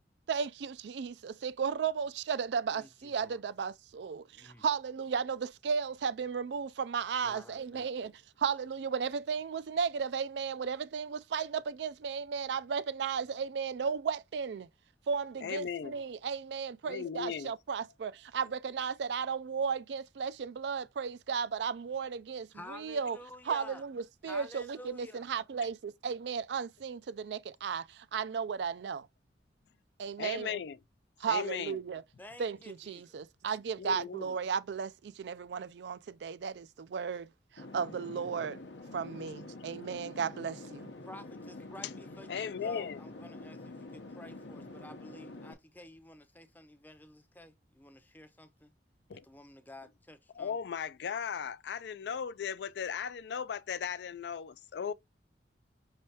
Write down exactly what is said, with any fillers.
Thank you, Jesus. Ekorobo shadadabasi adadabaso. Hallelujah. I know the scales have been removed from my eyes. Amen. Hallelujah. When everything was negative, amen. When everything was fighting up against me, amen. I recognize, amen, no weapon formed against Amen. me, amen. Praise God, Amen. shall prosper. I recognize that I don't war against flesh and blood, praise God, but I'm warring against real, Hallelujah. hallelujah, spiritual wickedness in Hallelujah. high places, amen, unseen to the naked eye. I know what I know. Amen. Amen. Amen. Hallelujah. Thank Thank you, you, Jesus. Jesus. I give God Amen. glory. I bless each and every one of you on today. That is the word of the Lord from me. Amen. God bless you. Prophet, just right before you go, Amen. I'm going to ask if you could pray for us, but I believe, Auntie K, you want to say something, Evangelist K? You want to share something that the woman of God touched on? Oh my God. I didn't know that what that I didn't know about that. I didn't know. So